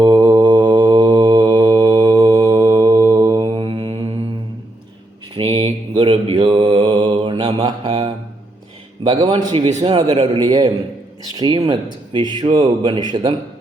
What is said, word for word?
ಓಂ ಶ್ರೀ ಗುರುಭ್ಯೋ ನಮಃ. பகவான் ஸ்ரீ விஸ்வநாதர் அருளிய ஸ்ரீமத் விஸ்வ உபனிஷதம்